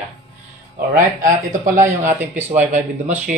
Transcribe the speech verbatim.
Alright, at ito pala yung ating P I S Wi-Fi with the machine.